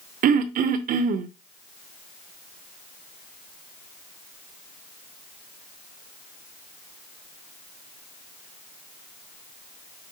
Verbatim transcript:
(no speech)